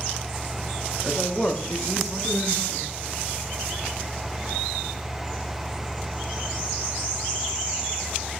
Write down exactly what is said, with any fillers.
That don't work.